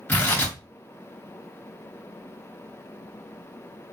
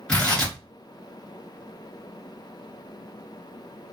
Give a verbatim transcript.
(no speech)